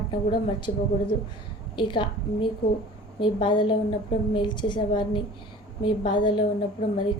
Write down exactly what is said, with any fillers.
కూడా మర్చిపోకూడదు. ఇక మీకు మీ బాధలో ఉన్నప్పుడు మేలు చేసే వారిని, మీ బాధలో ఉన్నప్పుడు మరి